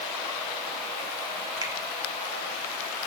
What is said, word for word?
(no speech)